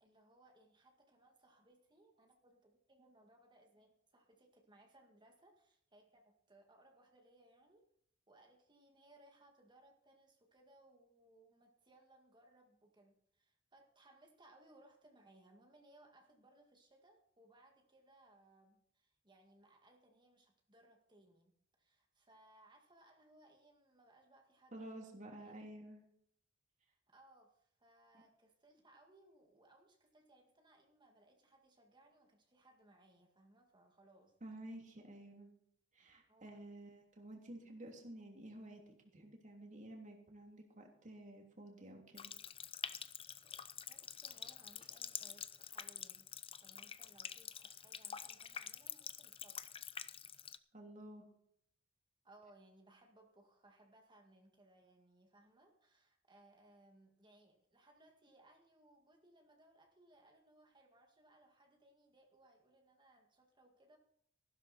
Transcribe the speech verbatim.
اللي هو يعني حتى كمان صاحبتي، انا كنت بحكي ان الموضوع بدأ ازاي. صاحبتي كانت معايا في المدرسة، هي كانت اقرب واحدة ليا يعني، وقالت لي ان هي رايحة تدرب تنس وكده، وما يلا نجرب وكده. فاتحمست قوي ورحت معاها. المهم ان هي وقفت برضه في الشتاء، وبعد كده يعني ما قالت ان هي مش هتتدرب تاني. فعارفة بقى اللي هو ايه، ما بقاش بقى في حد خلاص بقى، يتدرب. ايوه. اه فكسلت قوي و... او مش كسلت يعني، بس انا ايه ما بلاقيش حد يشجعني، وما كانش في حد معايا فاهمه، فخلاص. فهماكي، ايوه. اه آه طب وانتي بتحبي اصلا يعني ايه هواياتك؟ بتحبي تعملي ايه لما يكون عندك وقت فاضي او كده؟ بصي، هو انا ما عنديش اي هوايات حاليا. يعني مثلا لو في ح- حاجه مثلا بحب اعملها، ممكن الطبخ. الله. اه يعني بحب اطبخ، بحب افنن كده يعني فاهمه. آه، آم، يعني لحد دلوقتي اهلي وجوزي لما جابوا الاكل قالوا ان هو حلو. معرفش بقى لو حد تاني ضايقه هيقول ان انا شاطره وكده،